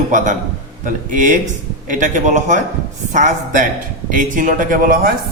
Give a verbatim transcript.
উপাদান। তাহলে এক্স এটাকে বলা হয় সাচ দ্যাট, এই চিহ্নটাকে বলা হয়